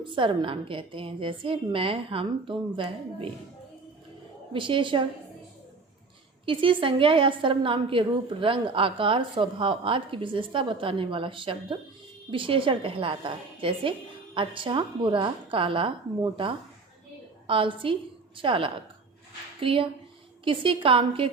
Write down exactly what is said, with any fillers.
सर्वनाम कहते हैं, जैसे मैं, हम, तुम, वह, वे। विशेषण किसी संज्ञा या सर्वनाम के रूप, रंग, आकार, स्वभाव आदि की विशेषता बताने वाला शब्द विशेषण कहलाता है। जैसे अच्छा, बुरा, काला, मोटा, आलसी, चालाक। क्रिया किसी काम के